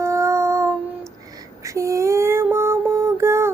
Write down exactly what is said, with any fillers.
క్షేమముగా